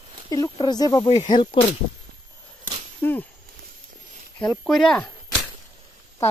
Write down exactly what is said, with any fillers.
এই লোকটার যেভাবে হেল্প করেন হুম হেল্প কইরা